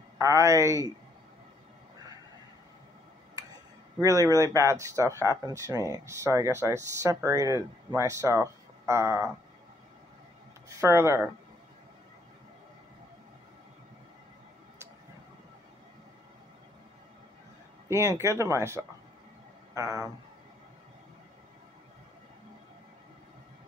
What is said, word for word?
I really, really bad stuff happened to me. So I guess I separated myself uh, further. Being good to myself. Um,